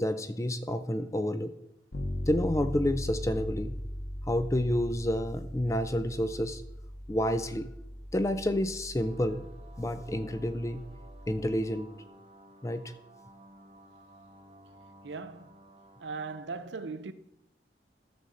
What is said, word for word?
that cities often overlook. They know how to live sustainably, how to use uh, natural resources wisely. Their lifestyle is simple but incredibly intelligent, right? Yeah, and that's the beauty